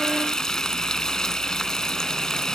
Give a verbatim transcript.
(no speech)